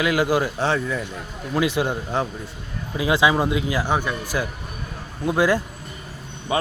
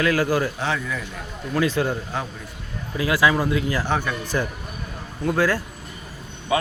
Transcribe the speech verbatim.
வேலையில் இருக்கவர் ஆ முனீஸ்வரர் ஆ முனீஸ்வரர் இப்போ நீங்கள் சாமி வந்திருக்கீங்க ஆ சரி சார் உங்கள் பேர்